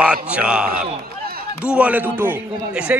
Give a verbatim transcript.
আচ্ছা দু বলে দুটো এসে